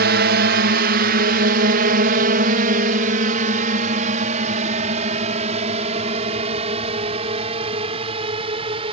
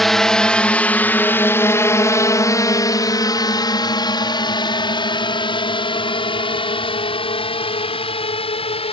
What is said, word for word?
(no speech)